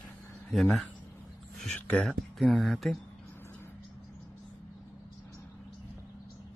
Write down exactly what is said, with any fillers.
Yan na. Shoot kaya. Tingnan natin.